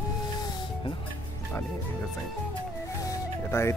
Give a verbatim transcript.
हैन। अनि यो चाहिँ यता